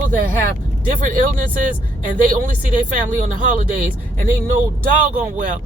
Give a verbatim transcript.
that have different illnesses and they only see their family on the holidays and they know doggone well